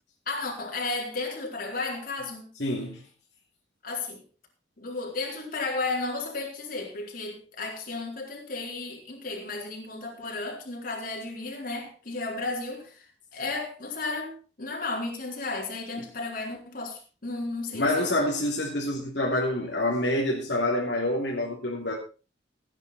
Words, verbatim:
Ah, não, é dentro do Paraguai, no caso? Sim. Assim, do, dentro do Paraguai eu não vou saber te dizer, porque aqui eu nunca tentei emprego, mas ali em Ponta Porã, que no caso é a divisa, né, que já é o Brasil, é um salário normal, mil e quinhentos reais. Aí dentro do Paraguai eu não posso, não, não sei Mas não dizer. sabe se, se as pessoas que trabalham, a média do salário é maior ou menor do que o lugar.